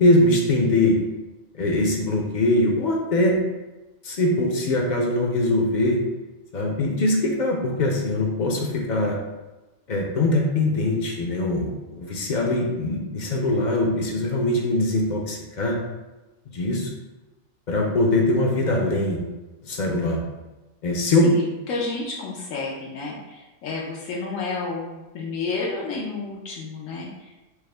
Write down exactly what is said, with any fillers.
mesmo estender, eh, esse bloqueio ou até, se por se acaso não resolver, sabe, te explicar, porque assim, eu não posso ficar, eh, tão dependente, né, ou ou viciado em em celular, eu preciso realmente me desintoxicar disso para poder ter uma vida além do celular. Eh, se eu Sim, e muita gente consegue, né. Eh, você não é o primeiro nem o último, né.